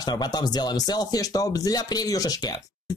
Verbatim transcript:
Потом сделаем селфи, чтобы для превьюшечки.